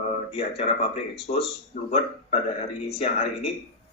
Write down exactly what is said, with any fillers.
uh, di acara Public Expose Bluebird pada hari siang hari ini.